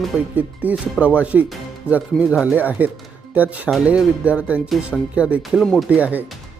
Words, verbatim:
पैकी तीस प्रवासी जखमी झाले आहेत. त्यात शालेय विद्यार्थ्यांची संख्या देखील मोठी आहे.